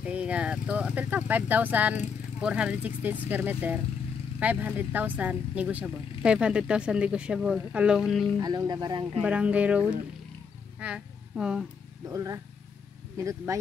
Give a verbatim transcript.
Kaya to, apel ka, five thousand four hundred sixteen square meter. five hundred thousand negotiable. five hundred thousand negotiable. Along ning along the barangay. Barangay road. Ha? Oh. Dool ra. Nidot bay.